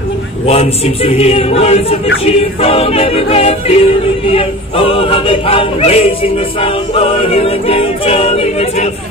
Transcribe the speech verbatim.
One seems to hear words of the cheer from everywhere, feeling the air. Oh, how they pound, raising the sound, o'er hill and dale, telling the tale.